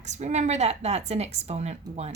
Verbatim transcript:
Remember that that's an exponent one.